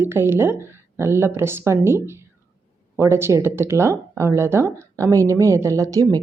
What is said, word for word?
கையில் நல்லா ப்ரெஸ் பண்ணி உடச்சி எடுத்துக்கலாம். அவ்வளோதான். நம்ம இனிமேல் இது எல்லாத்தையும் மிக்ஸ்